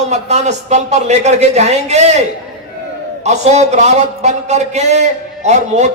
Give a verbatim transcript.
मतदान स्थल पर लेकर के जाएंगे अशोक रावत बन करके और मोदी